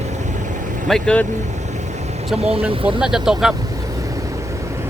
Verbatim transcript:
ไม่เกินชั่วโมงหนึ่งฝนน่าจะตกครับ